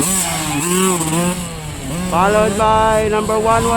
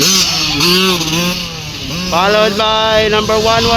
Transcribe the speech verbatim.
Followed by number one.